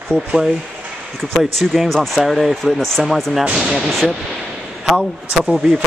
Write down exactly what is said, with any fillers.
pool play. You could play two games on Saturday for the, in the semis of the national championship. How tough will it be for